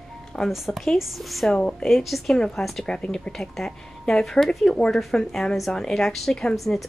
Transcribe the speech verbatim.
on the slipcase, so it just came in a plastic wrapping to protect that. Now I've heard if you order from Amazon, it actually comes in its